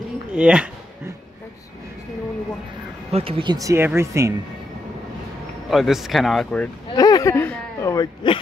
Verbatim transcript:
Yeah. Look, we can see everything. Oh, this is kind of awkward. Oh my god.